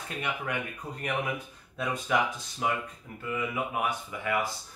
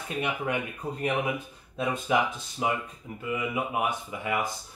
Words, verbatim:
getting up around your cooking element, that'll start to smoke and burn, not nice for the house.